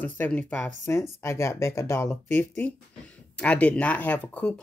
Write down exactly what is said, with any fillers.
and seventy-five cents. I got back a dollar fifty. I did not have a coupon